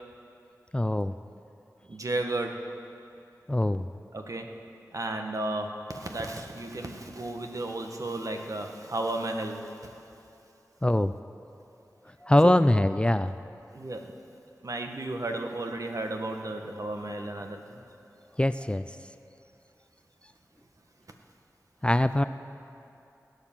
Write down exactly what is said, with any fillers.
Oh, Jagger, oh, okay, and uh, that you can go with the also like uh, Hawa Mahal. oh. Hawa So Mahal, yeah. yeah, might be you heard about, already heard about the Hawa Mahal and other things. Yes, yes. I have heard.